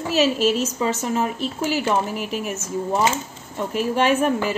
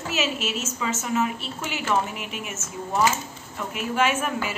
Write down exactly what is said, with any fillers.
Be an Aries person or equally dominating as you are. Okay, you guys are mirror